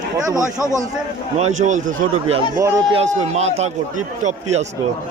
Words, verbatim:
নয়শো বলছে, নয়শো বলছে ছোট পেঁয়াজ। বড় পেঁয়াজ কই মাথা কো টিপটপ পেঁয়াজ কো